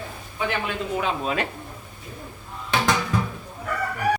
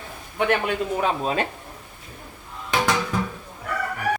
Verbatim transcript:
Seperti yang paling itu murah buahnya.